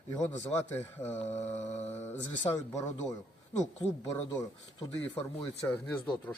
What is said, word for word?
його називати е, звісають бородою. Ну, клуб бородою. Туди і формується гніздо трошки.